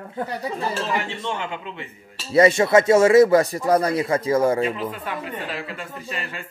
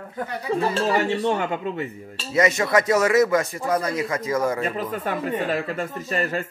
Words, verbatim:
Немного-немного попробуй сделать. Я еще хотел рыбы, а Светлана не хотела рыбу. Я просто сам представляю, когда встречаешь гостей.